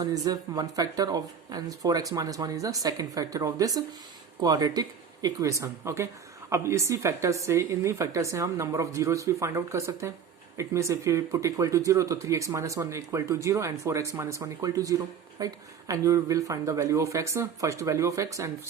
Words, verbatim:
is the one factor of, and four x minus one is the second factor of this quadratic equation. Okay, अब इसी factor से, इन्हीं factor से हम number of zeros भी find out कर सकते हैं. It means if you put equal to zero तो three x minus one equal to zero and four x minus one equal to zero, right. And you will find the value of x, first value of x and